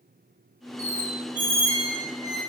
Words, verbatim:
(no speech)